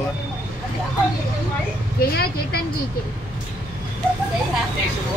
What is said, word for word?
Chị ơi, chị tên gì chị? Chị hả?